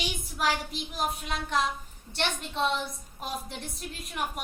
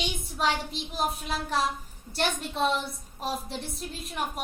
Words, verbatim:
faced by the people of Sri Lanka just because of the distribution of